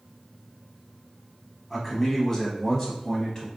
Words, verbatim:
A committee was at once appointed to